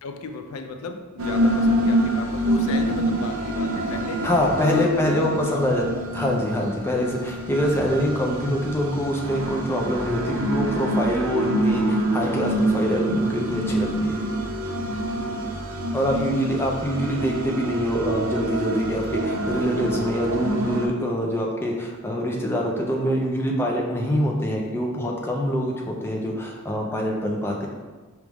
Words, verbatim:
Job की profile मतलब ज़्यादा पसंद थी आपकी पापा को सैलरी मतलब बात की बात है पहले हाँ, पहले पहले वो पसंद आ जाता हाँ जी, हाँ जी, पहले से कि अगर सैलरी कम भी होती तो उनको उसमें कोई प्रॉब्लम नहीं होती क्योंकि वो प्रोफाइल वो इतनी हाई क्लास प्रोफाइल है उनको इतनी अच्छी लगती है। और आप यूजुअली आप यूजुअली देखते भी नहीं हो अ, जल्दी-जल्दी कि आपके रिलेटिव्स में या दूर-दूर अ, जो आपके अ, रिश्तेदार होते हैं तो उनमें यूजुअली पायलट नहीं होते हैं क्योंकि वो बहुत कम लोग होते हैं जो अ, पायलट बन पाते हैं।